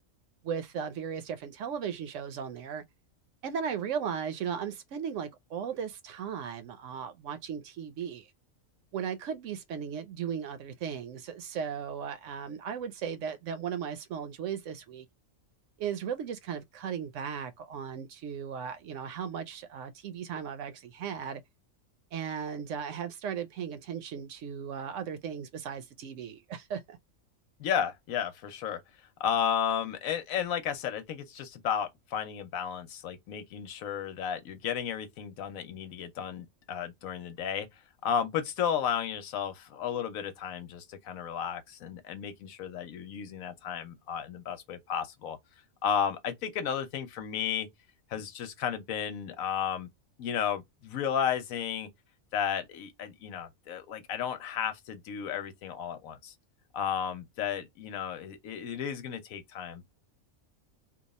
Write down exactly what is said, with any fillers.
with uh, various different television shows on there. And then I realized, you know, I'm spending like all this time uh, watching T V when I could be spending it doing other things. So um, I would say that that one of my small joys this week is really just kind of cutting back on to uh, you know how much uh, T V time I've actually had, and uh, have started paying attention to uh, other things besides the T V. Yeah, yeah, for sure. Um, and, and like I said, I think it's just about finding a balance, like making sure that you're getting everything done that you need to get done uh, during the day, um, but still allowing yourself a little bit of time just to kind of relax and, and making sure that you're using that time uh, in the best way possible. Um, I think another thing for me has just kind of been, um, you know, realizing that, uh, you know, uh, like I don't have to do everything all at once, um, that, you know, it, it is going to take time.